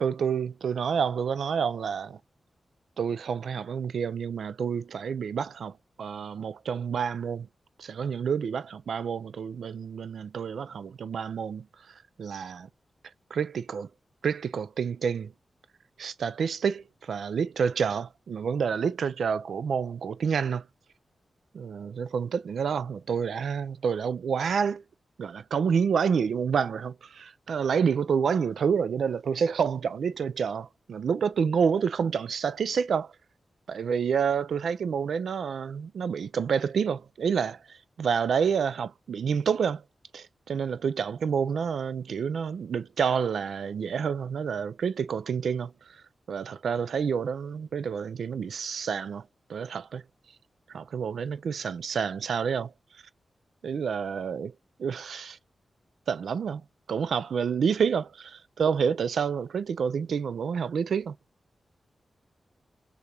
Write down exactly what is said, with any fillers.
tôi tôi tôi nói ông tôi có nói ông là tôi không phải học mấy môn kia ông, nhưng mà tôi phải bị bắt học ờ, một trong ba môn. Sẽ có những đứa bị bắt học ba môn, mà tôi bên bên ngành tôi bị bắt học một trong ba môn là critical critical thinking, statistics và literature. Mà vấn đề là literature của môn của tiếng Anh không, Ờ, sẽ phân tích những cái đó không. Mà tôi đã tôi đã quá gọi là cống hiến quá nhiều cho môn văn rồi không, Tức là lấy đi của tôi quá nhiều thứ rồi, cho nên là tôi sẽ không chọn literature. Mà lúc đó tôi ngu quá, tôi không chọn statistics đâu, tại vì ờ, tôi thấy cái môn đấy nó nó bị competitive không, ý là vào đấy ờ, học bị nghiêm túc phải không, cho nên là tôi chọn cái môn nó kiểu nó được cho là dễ hơn không, nó là critical thinking không. Và thật ra tôi thấy vô đó critical thinking nó bị xàm không, tôi nói thật đấy, học cái môn đấy nó cứ xàm xàm sao đấy không, ý là xàm lắm không. Cũng học về lý thuyết không, tôi không hiểu tại sao critical thinking mà vẫn phải học lý thuyết không.